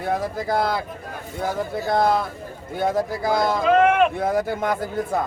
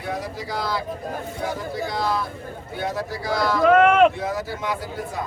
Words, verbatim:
দুই হাজার টাকা দুই হাজার টাকা দুই হাজার টাকা দুই হাজার টাকা মাছের পিছা